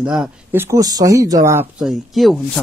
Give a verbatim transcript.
यसको सही जवाब चाहिँ के हुन्छ